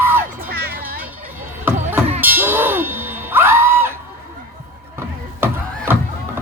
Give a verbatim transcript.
ชาเลย